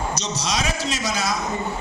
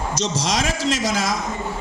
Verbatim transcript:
जो भारत में बना